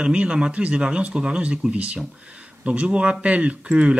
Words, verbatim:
détermine la matrice de variance covariance des coefficients. Donc je vous rappelle que